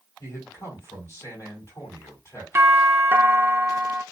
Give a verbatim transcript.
He had come from San Antonio, Texas.